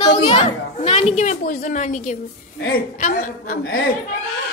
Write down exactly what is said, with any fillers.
हो गया नानी के में पूछ दो नानी के में